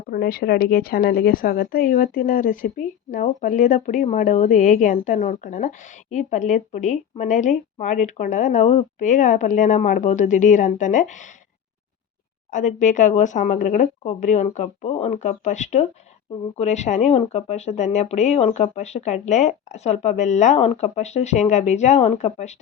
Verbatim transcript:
ಪೂರ್ಣೇಶ್ವರಿ ಅಡುಗೆ ಚಾನಲ್ಗೆ ಸ್ವಾಗತ. ಇವತ್ತಿನ ರೆಸಿಪಿ ನಾವು ಪಲ್ಯದ ಪುಡಿ ಮಾಡುವುದು ಹೇಗೆ ಅಂತ ನೋಡ್ಕೊಳ್ಳೋಣ. ಈ ಪಲ್ಯದ ಪುಡಿ ಮನೇಲಿ ಮಾಡಿಟ್ಕೊಂಡಾಗ ನಾವು ಬೇಗ ಪಲ್ಯನ ಮಾಡ್ಬೋದು ದಿಢೀರ್ ಅಂತಲೇ. ಅದಕ್ಕೆ ಬೇಕಾಗುವ ಸಾಮಗ್ರಿಗಳು: ಕೊಬ್ಬರಿ ಒಂದು ಕಪ್ಪು, ಒಂದು ಕಪ್ಪಷ್ಟು ಕುರೆಶಾನಿ, ಒಂದು ಕಪ್ಪಷ್ಟು ಧನಿಯಾ ಪುಡಿ, ಒಂದು ಕಪ್ಪಷ್ಟು ಕಡಲೆ, ಸ್ವಲ್ಪ ಬೆಲ್ಲ, ಒಂದು ಕಪ್ಪಷ್ಟು ಶೇಂಗಾ ಬೀಜ, ಒಂದು ಕಪ್ಪಷ್ಟು